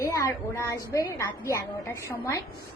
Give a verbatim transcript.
আর ওরা আসবে রাত্রি এগারোটার সময়।